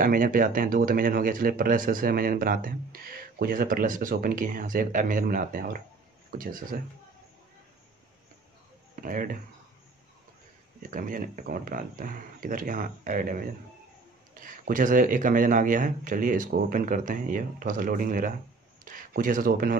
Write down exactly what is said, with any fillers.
Amazon पे जाते हैं, दो तो अमेजन हो गया, चलिए प्लस से अमेजन बनाते हैं। कुछ ऐसे प्लस पे ओपन किए हैं, यहाँ से अमेजन बनाते हैं और कुछ ऐसे से ऐड एक अमेजन अकाउंट बना देते हैं। किधर, यहाँ ऐड अमेजन, कुछ ऐसे एक अमेजन आ गया है। चलिए इसको ओपन करते हैं, ये थोड़ा सा लोडिंग ले रहा है। कुछ ऐसा तो ओपन हो